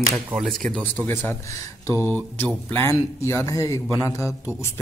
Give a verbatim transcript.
था कॉलेज के दोस्तों के साथ। तो जो प्लान याद है एक बना था, तो उस